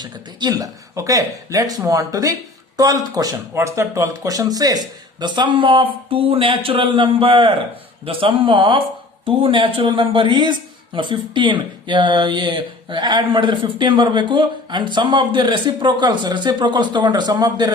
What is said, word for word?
ಅವಶ್ಯಕತೆ ಇಲ್ಲ. Okay, let's move on to the twelfth question. What's the twelfth question says? The sum of two natural number. The sum of two natural number is fifteen. Uh, add ಮಾಡಿದ್ರೆ fifteen ಬರಬೇಕು. And sum of their reciprocals. Reciprocals ತಗೊಂಡ್ರೆ sum of their